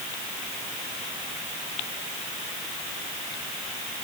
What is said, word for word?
(no speech)